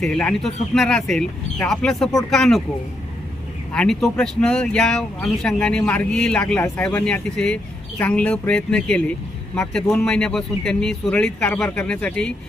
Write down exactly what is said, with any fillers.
असेल आणि तो सुटणारा असेल तर आपला सपोर्ट का नको? आणि तो प्रश्न या अनुषंगाने मार्गी लागला. साहेबांनी अतिशय चांगलं प्रयत्न केले. मागच्या दोन महिन्यापासून त्यांनी सुरळीत कारभार करण्यासाठी